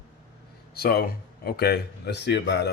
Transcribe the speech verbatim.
So, okay, let's see about